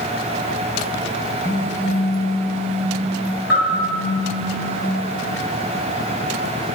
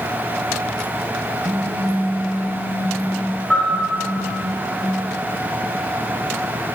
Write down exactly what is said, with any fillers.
(no speech)